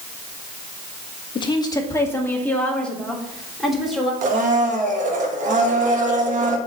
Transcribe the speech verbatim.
The change took place only a few hours ago, and Mister Luck...